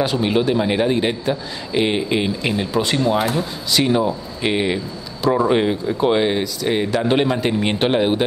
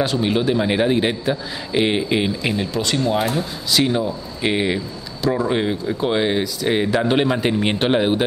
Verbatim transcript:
asumirlos de manera directa eh, en, en el próximo año, sino eh, pro, eh, eh, eh, dándole mantenimiento a la deuda